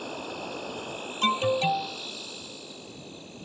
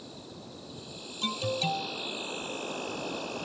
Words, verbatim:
(no speech)